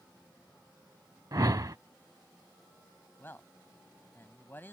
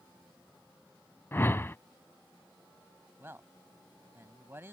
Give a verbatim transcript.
Well, then what is